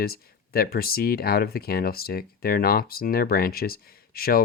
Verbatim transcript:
that proceed out of the candlestick, their knops and their branches, shall